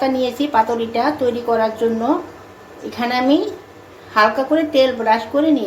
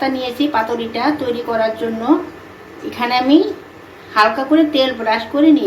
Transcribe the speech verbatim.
নিয়েছি পাতুরিটা তৈরি করার জন্য। এখানে আমি হালকা করে তেল ব্রাশ করে নিই।